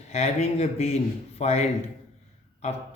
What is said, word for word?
having been filed up